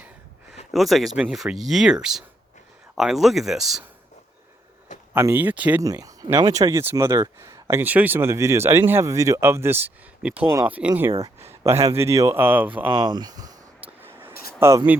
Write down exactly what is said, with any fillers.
It looks like it's been here for years. I mean, look at this. I mean, are you kidding me? Now I'm going to try to get some other, I can show you some other videos. I didn't have a video of this, me pulling off in here, but I have video of, um, of me